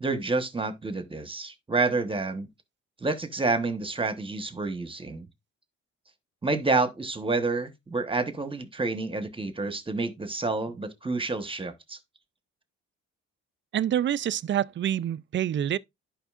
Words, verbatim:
they're just not good at this, rather than let's examine the strategies we're using. My doubt is whether we're adequately training educators to make the subtle but crucial shift. And the risk is that we m- pay lip